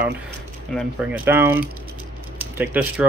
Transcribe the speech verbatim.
and then bring it down. Take this stroke.